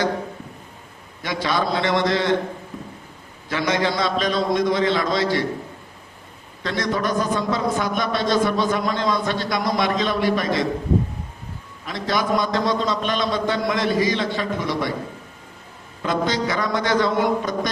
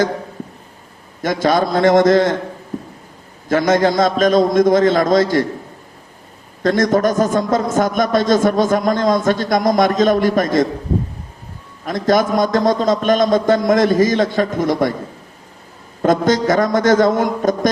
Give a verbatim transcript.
या चार महिन्यामध्ये ज्यांना ज्यांना आपल्याला उमेदवारी लढवायची त्यांनी थोडासा संपर्क साधला पाहिजे, सर्वसामान्य माणसाची कामं मार्गी लावली पाहिजेत आणि त्याच माध्यमातून आपल्याला मतदान मिळेल हेही लक्षात ठेवलं पाहिजे. प्रत्येक घरामध्ये जाऊन प्रत्येक